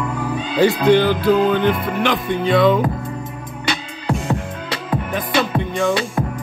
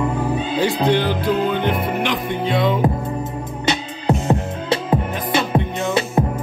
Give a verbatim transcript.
They still doing it for nothing, yo.